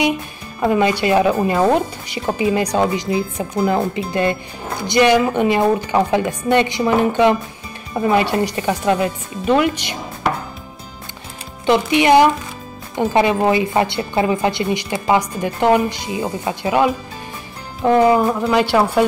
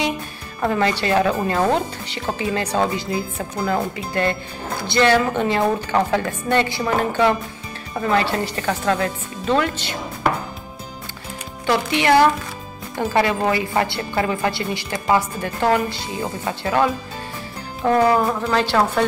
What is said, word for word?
Avem aici iară un iaurt și copiii mei s-au obișnuit să pună un pic de gem în iaurt ca un fel de snack și mănâncă. Avem aici niște castraveți dulci, tortilla în care voi face, cu care voi face niște pastă de ton și o voi face rol. Uh, avem aici un fel